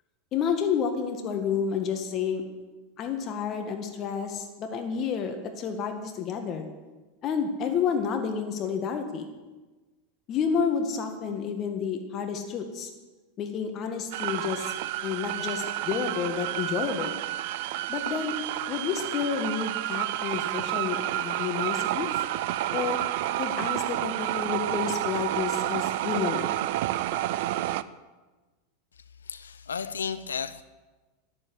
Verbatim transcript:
Imagine walking into a room and just saying, I'm tired, I'm stressed, but I'm here, let's survive this together. And everyone nodding in solidarity. Humor would soften even the hardest truths, making honesty just uh, not just durable but enjoyable. But then, would we still need cat and social uh, nuances? Or could honesty completely replace politeness as we know it? I think that